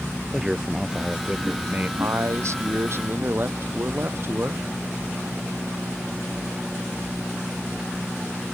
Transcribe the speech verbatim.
Pleasure from Alcoholic Liquor. May eyes, ears, and when they're left, were left to her.